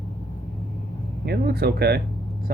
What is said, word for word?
It looks okay.